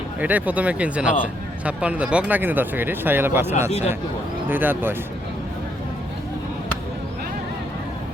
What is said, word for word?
এটাই প্রথমে কিনছেন আছে ছাপ্পান্ন দাঁত বক না কিন্তু দর্শক এটি ছয় গেলে পার্সেন্ট আছে দুই দাঁত বয়স